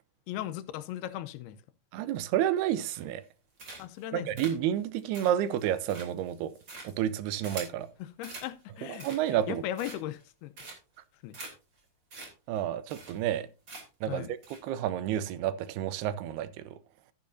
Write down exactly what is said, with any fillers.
今もずっと遊んでたかもしれないですか？あ、でもそれはないっすね。あ、それはなかないですね。倫倫理的にまずいことやってたんで、もともと。お取り潰しの前から。ここはないなと思って。やっぱやばいとこですね。ああ、ちょっとね、なんかはい。全国派のニュースになった気もしなくもないけど。